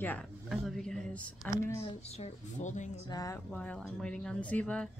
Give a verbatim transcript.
Yeah, I love you guys. I'm gonna start folding that while I'm waiting on Ziva.